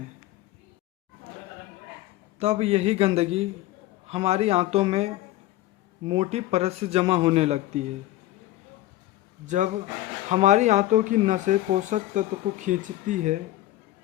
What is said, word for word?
तब यही गंदगी हमारी आंतों में मोटी परत से जमा होने लगती है। जब हमारी आंतों की नसें पोषक तत्व को खींचती है